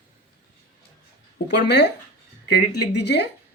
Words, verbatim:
ऊपर में क्रेडिट लिख दीजिए